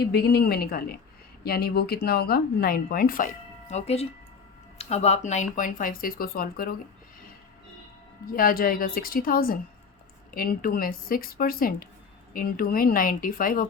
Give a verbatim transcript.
Beginning में निकालें, यानी वो कितना होगा नाइन पॉइंट फाइव। ओके जी, अब आप नाइन पॉइंट फाइव से इसको सॉल्व करोगे, ये आ जाएगा सिक्सटी थाउजेंड, इंटू में सिक्स परसेंट, इंटू में नाइन्टी फाइव